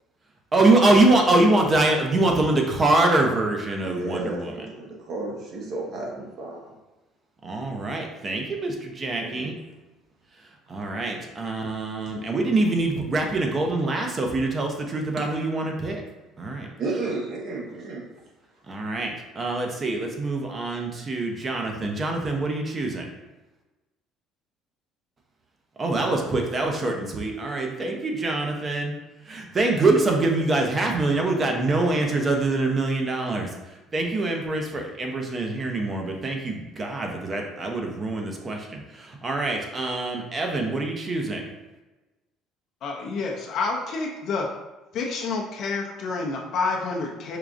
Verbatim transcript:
Oh, you oh you want oh you want Diana you want the Linda Carter version of Wonder Yeah, Woman. the Carter, she's so hot and fine. All right, thank you, Mister Jackie. All right, um, and we didn't even need to wrap you in a golden lasso for you to tell us the truth about who you want to pick. All right, all right. Uh, let's see. Let's move on to Jonathan. Jonathan, what are you choosing? Oh, that was quick. That was short and sweet. All right, thank you, Jonathan. Thank goodness I'm giving you guys half a million. I would have got no answers other than a million dollars. Thank you, Empress, for Empress isn't here anymore, but thank you, God, because I, I would have ruined this question. All right, um, Evan, what are you choosing? Uh, yes, I'll take the fictional character in the five hundred